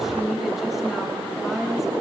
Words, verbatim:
She had just now realized